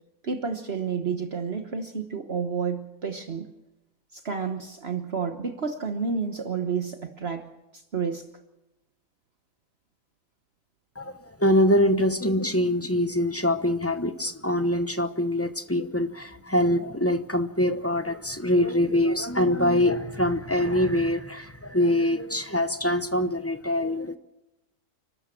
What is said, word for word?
People still need digital literacy to avoid phishing, scams, and fraud because convenience always attracts risk. Another interesting change is in shopping habits. Online shopping lets people help like compare products, read reviews, and buy from anywhere, which has transformed the retail industry.